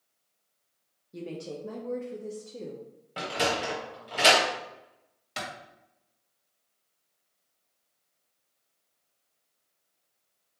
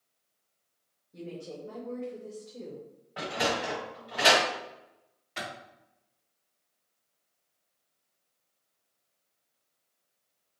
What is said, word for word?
You may take my word for this too.